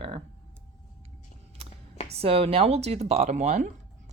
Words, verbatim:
So now we'll do the bottom one.